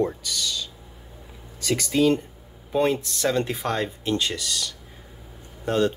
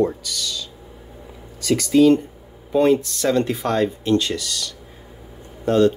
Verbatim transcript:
ports, sixteen point seven five inches. Now the